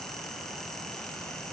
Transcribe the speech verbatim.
(no speech)